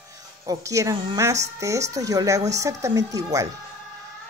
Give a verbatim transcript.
o quieran más de esto, yo le hago exactamente igual.